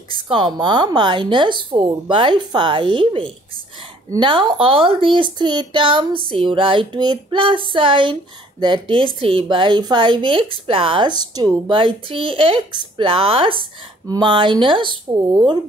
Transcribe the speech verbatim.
x comma minus four by five x. Now all these three terms you write with plus sign, that is three by five x plus two by three x plus minus four